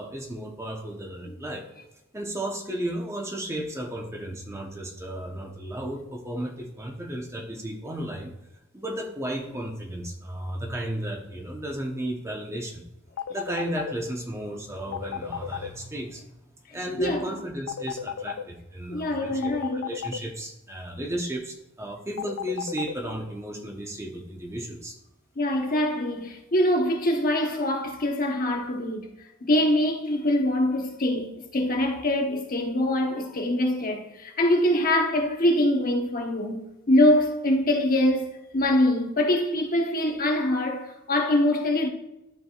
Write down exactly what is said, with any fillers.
is more powerful than a reply. And soft skill, you know, also shapes our confidence, not just uh, not the loud performative confidence that we see online, but the quiet confidence, uh, the kind that you know doesn't need validation, the kind that listens more uh, when uh, that it speaks. And that Yeah, confidence is attractive in uh, yeah, you friendship, are right. relationships, uh, relationships. Uh, people feel safe around emotionally stable individuals. Yeah, exactly. You know, which is why soft skills are hard to beat. They make people want to stay, stay connected, stay involved, stay invested. And you can have everything going for you looks, intelligence, money. But if people feel unheard or emotionally